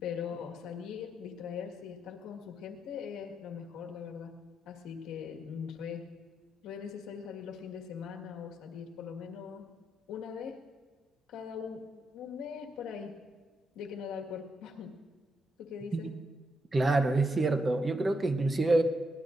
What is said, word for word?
pero salir, distraerse y estar con su gente es lo mejor, la verdad. Así que mm, re, re necesario salir los fines de semana o salir por lo menos una vez cada un, un mes por ahí, de que no da el cuerpo. ¿Tú qué dices? Y claro, es cierto. Yo creo que inclusive